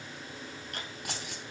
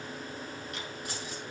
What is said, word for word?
(no speech)